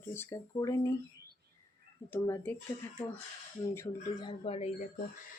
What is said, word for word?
পরিষ্কার করে নিই, তোমরা দেখতে থাকো। ঝুলটি ঝাড়বো। আর এই দেখো